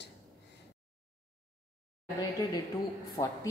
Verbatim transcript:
Calibrated it to forty.